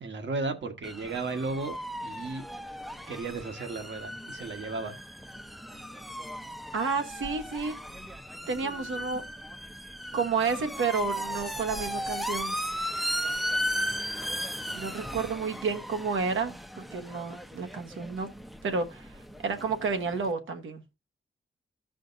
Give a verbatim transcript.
en la rueda porque llegaba el lobo y quería deshacer la rueda y se la llevaba. Ah, sí, sí. Teníamos uno como ese, pero no con la misma canción. No recuerdo muy bien cómo era, porque no, la canción no, pero era como que venía el lobo también.